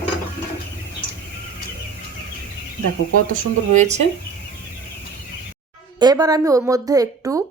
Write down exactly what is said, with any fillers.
দেখো কত সুন্দর হয়েছে। এবার আমি ওর মধ্যে একটু